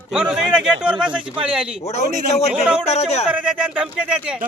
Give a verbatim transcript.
म्हणून गेटवर बसायची पाळी आली. उडवणीचे उत्तर द्या, धमकी द्या.